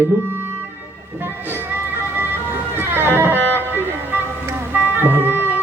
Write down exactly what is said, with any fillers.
Hello? Bye.